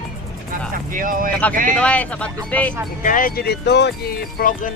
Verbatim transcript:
Nakapsakyo eh. Nakapsakyo eh, sabat gede. Kaya jadi itu di vlogan